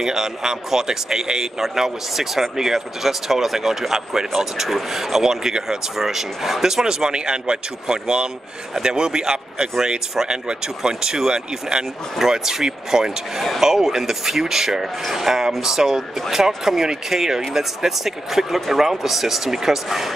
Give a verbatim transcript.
An ARM Cortex A eight right now with six hundred megahertz, but they just told us they're going to upgrade it also to a one gigahertz version. This one is running Android two point one. Uh, there will be upgrades for Android two point two and even Android three point oh in the future. Um, so the cloud communicator, let's let's take a quick look around the system, because